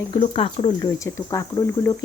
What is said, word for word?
অনেকগুলো কাঁকরোল রয়েছে, তো কাঁকরোলগুলোকে